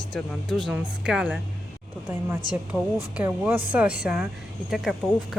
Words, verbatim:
To na dużą skalę. Tutaj macie połówkę łososia i taka połówka